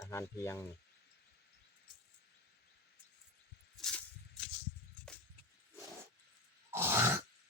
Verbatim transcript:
อาหารเที่ยง